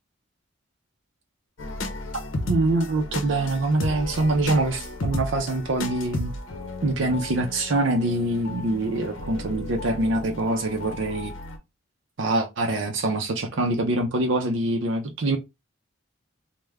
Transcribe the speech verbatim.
Mm, molto bene, come te, insomma, diciamo che sto in una fase un po' di, di pianificazione di, di, appunto, di determinate cose che vorrei fare, insomma, sto cercando di capire un po' di cose, di, prima di tutto di